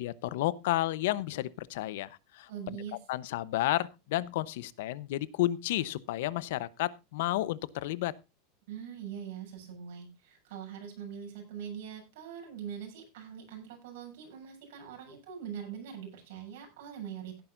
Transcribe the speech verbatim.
Mediator lokal yang bisa dipercaya. Logis. Pendekatan sabar dan konsisten jadi kunci supaya masyarakat mau untuk terlibat. Nah, iya ya, sesuai. Kalau harus memilih satu mediator, gimana sih ahli antropologi memastikan orang itu benar-benar dipercaya oleh mayoritas?